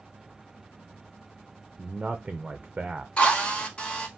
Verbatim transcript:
Nothing like that.